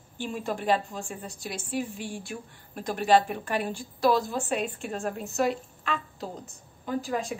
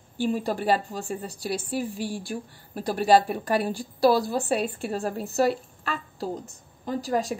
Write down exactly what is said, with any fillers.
E muito obrigada por vocês assistirem esse vídeo. Muito obrigada pelo carinho de todos vocês. Que Deus abençoe a todos. Onde estiver chegando